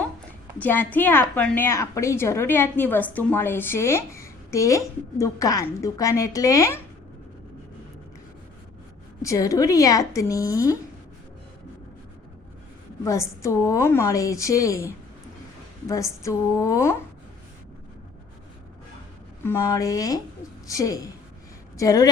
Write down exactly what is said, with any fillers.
જ્યાંથી આપણને આપણી જરૂરિયાતની વસ્તુ મળે છે તે દુકાન. દુકાન એટલે જરૂરિયાતની વસ્તુઓ મળે છે. વસ્તુઓ મળે છે. જરૂરિયાત